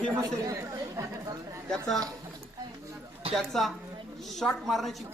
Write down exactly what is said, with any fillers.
famous आहे त्याचा त्याचा शॉट मारण्याची